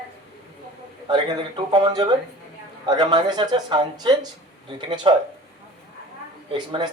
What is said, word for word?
আর এখান থেকে two common যাবে, আগে মাইনাস আছে, সাইন চেঞ্জ দুই থেকে ছয়, এক্স মাইনাস